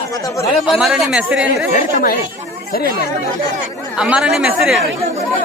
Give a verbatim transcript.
ಅಮ್ಮಾರ ನಿಮ್ಮ ಹೆಸರು ಏನ್ರಿ? ಅಮ್ಮಾರ ನಿಮ್ಮ ಹೆಸರು ಹೇಳ್ರಿ.